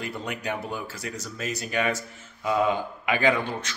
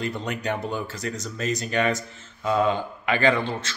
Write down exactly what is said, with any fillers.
leave a link down below because it is amazing, guys. Uh, I got a little